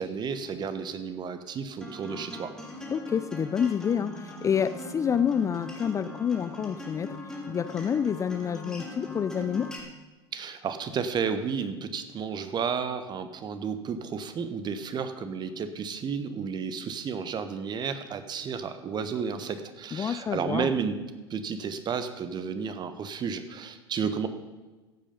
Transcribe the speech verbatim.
Année, ça garde les animaux actifs autour de chez toi. Ok, c'est des bonnes idées, hein. Et euh, si jamais on n'a qu'un balcon ou encore une fenêtre, il y a quand même des aménagements utiles pour les animaux? Alors tout à fait, oui, une petite mangeoire, un point d'eau peu profond ou des fleurs comme les capucines ou les soucis en jardinière attirent oiseaux et insectes. Bon à Alors même savoir. une petite espace peut devenir un refuge. Tu veux comment